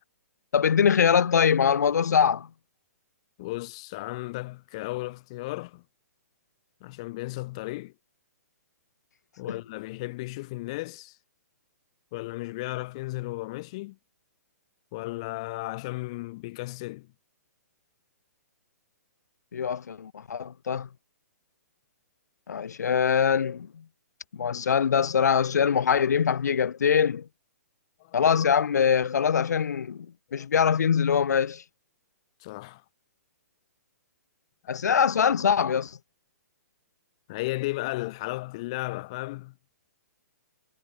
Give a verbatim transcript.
طب اديني خيارات طيب، مع الموضوع صعب. بص، عندك أول اختيار عشان بينسى الطريق، ولا بيحب يشوف الناس، ولا مش بيعرف ينزل وهو ماشي، ولا عشان بيكسل. يقف في المحطة عشان، ما هو السؤال ده الصراحة السؤال محير، ينفع فيه إجابتين. خلاص يا عم، خلاص عشان مش بيعرف ينزل وهو ماشي. صح. بس ده سؤال صعب يا اسطى. هي دي بقى حلاوة اللعبة، فاهم؟